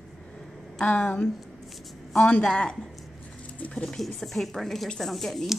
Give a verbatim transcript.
um, on that. Let me put a piece of paper under here so I don't get any